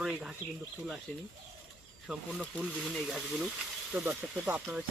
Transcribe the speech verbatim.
এই ঘাসে কিন্তু ফুল আসেনি, সম্পূর্ণ ফুলবিহীন এই গাছগুলো। তো দর্শক তো আপনারা